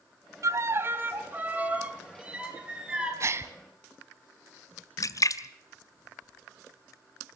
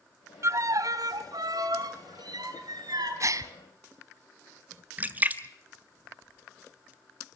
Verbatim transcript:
(no speech)